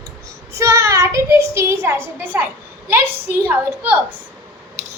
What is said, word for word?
So our artist is Asset Design. Let's see how it works.